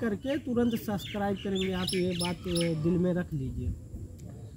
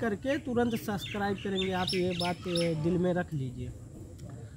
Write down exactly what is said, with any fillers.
करके तुरंत सब्सक्राइब करेंगे। आप ये बात दिल में रख लीजिए।